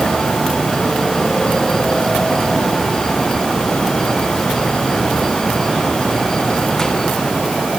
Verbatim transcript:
(no speech)